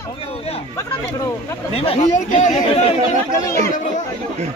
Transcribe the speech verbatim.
नहीं यार क्या है